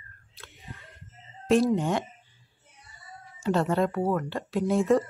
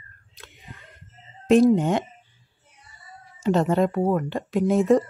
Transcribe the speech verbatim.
പിന്നെ എന്താ നിറയെ പൂവുണ്ട്. പിന്നെ ഇത്